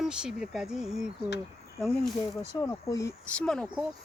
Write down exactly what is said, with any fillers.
삼십 일까지 이 그 영양제액을 씌워놓고 이, 심어놓고